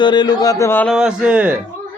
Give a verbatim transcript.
রেলুকাতে ভালোবাসে।